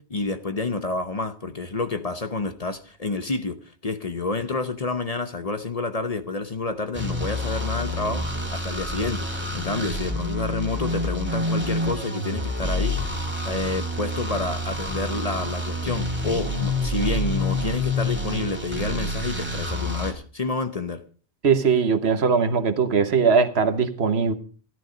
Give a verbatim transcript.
y después de ahí no trabajo más, porque es lo que pasa cuando estás en el sitio, que es que yo entro a las ocho de la mañana, salgo a las cinco de la tarde y después de las cinco de la tarde no voy a saber nada del trabajo hasta el día siguiente. En cambio, si de pronto estás remoto, te preguntan cualquier cosa y tú tienes que estar ahí eh, puesto para atender la, la cuestión. O si bien no tienes que estar disponible, te llega el mensaje y te estresa de una vez. ¿Sí me voy a entender? Sí, sí, yo pienso lo mismo que tú, que esa idea de estar disponible